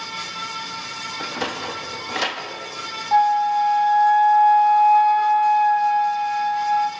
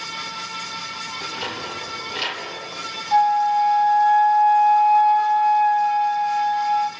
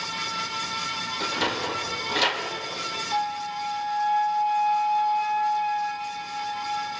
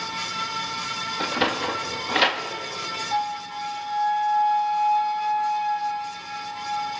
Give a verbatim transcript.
(no speech)